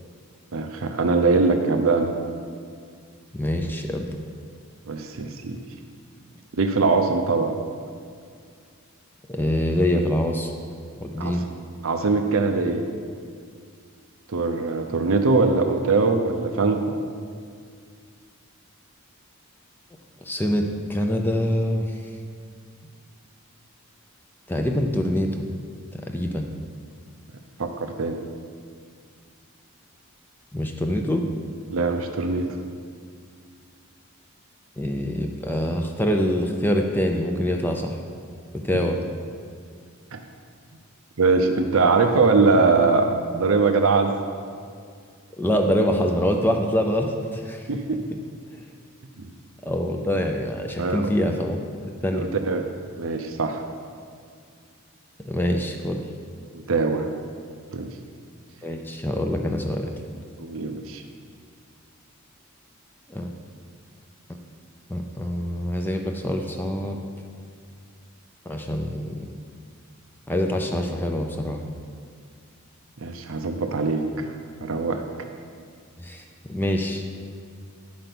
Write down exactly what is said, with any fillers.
انا اللي قايل لك كام بقى؟ ماشي يلا. بس يا سيدي، ليك في العواصم طبعا. إيه ليا في العواصم. وديني. عاص- عاصمة كندا ايه؟ تور... تورنيتو ولا اوتاو ولا فانكو؟ عاصمة كندا تقريبا تورنيدو. تقريبا. فكر تاني. مش تورنيدو. لا مش تورنيتو. إيه، يبقى اختار الاختيار التاني ممكن يطلع صح. اوتاوا. ماشي، انت عارفها ولا ضريبة جدع عز؟ لا ضريبة حظ، انا قلت واحدة طلعت غلط. او ده يعني شاكين آه، فيها فاهم قلت التانية. آه، ماشي صح. ماشي فل. اوتاوا. ماشي. ماشي هقول لك انا سؤال. قول يا باشا. آه، آه، آه، عايز اجيب لك سؤال صعب عشان عايز اتعشى عشوة حلوة بصراحة. ماشي، هظبط عليك، اروقك. ماشي.